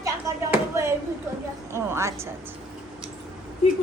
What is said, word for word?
ও আচ্ছা আচ্ছা